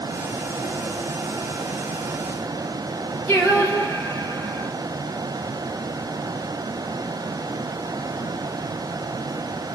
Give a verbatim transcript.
(no speech)